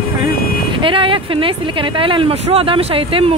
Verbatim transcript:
ايه رايك في الناس اللي كانت قايله المشروع ده مش هيتم